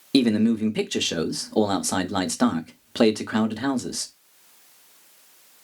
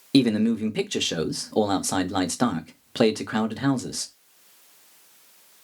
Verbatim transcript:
Even the moving picture shows, all outside lights dark, played to crowded houses.